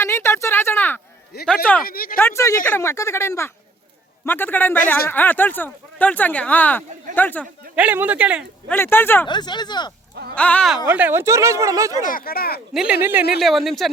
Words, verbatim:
ನೀನ್ ತಡ್ಸು ರಾಜಣ್ಣ, ತಡ್ಸು ತಡ್ಸು ಈ ಕಡೆ ಮಕ್ಕದ ಕಡೆಯಿಂದ ಬಾ, ಮಕ್ಕದ ಕಡೆಯಿಂದ ಬಾ. ಹಾ ತಳ್ಸು ತಳ್ಸಂಗೆ, ಹಾ ತಳ್ಸು. ಹೇಳಿ ಮುಂದಕ್ಕೆ ಹೇಳಿ, ಹೇಳಿ ತಳ್ಸು. ಹಾ ಹಾ ಒಳ್ಳೆ ಒಂಚೂರು ಲೂಸ್ ಬಿಡು, ಲೂಸ್ ಬಿಡು. ನಿಲ್ಲಿ ನಿಲ್ಲಿ ನಿಲ್ಲಿ ಒಂದ್ ನಿಮಿಷ.